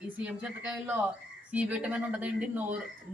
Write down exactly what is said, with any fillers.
ఈ CM చింతకాయల్లో C vitamin ఉంటుందండి. నోరు